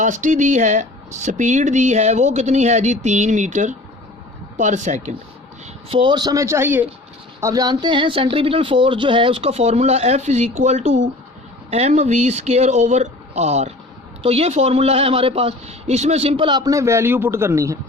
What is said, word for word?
Velocity दी है, speed दी है, वो कितनी है जी तीन मीटर पर सेकंड। फोर्स हमें चाहिए। अब जानते हैं सेंट्रीपिटल फोर्स जो है उसका formula F is equal to M we square over are. तो ये फार्मूला है हमारे पास, इसमें सिंपल आपने वैल्यू पुट करनी है।